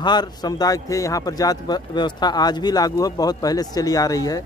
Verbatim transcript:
हर समुदाय थे, यहाँ पर जाति व्यवस्था आज भी लागू है, बहुत पहले से चली आ रही है।